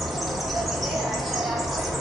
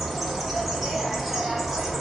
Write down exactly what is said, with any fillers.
(no speech)